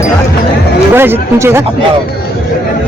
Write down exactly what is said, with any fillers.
कोणाची तुमची का?